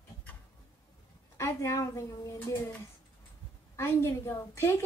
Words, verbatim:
I, I don't think I'm gonna do this. I'm gonna go pick